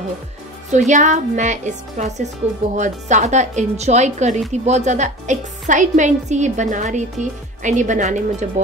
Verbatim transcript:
हो। सो so, या मैं इस प्रोसेस को बहुत ज़्यादा एंजॉय कर रही थी, बहुत ज़्यादा एक्साइटमेंट सी ये बना रही थी एंड ये बनाने मुझे बहुत